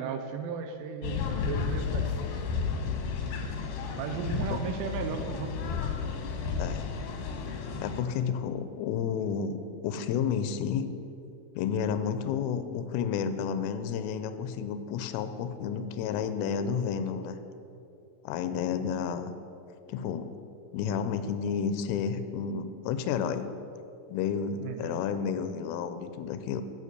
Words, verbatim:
O filme eu achei... Mas o filme realmente é melhor que o jogo. É, é porque, tipo, o, o filme em si, ele era muito... O primeiro, pelo menos, ele ainda conseguiu puxar um pouquinho do que era a ideia do Venom, né? A ideia da... Tipo, de realmente de ser um anti-herói. Meio herói, meio vilão, de tudo aquilo.